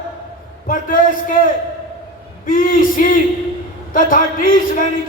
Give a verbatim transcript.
प्रदेश के B C तथा D श्रेणी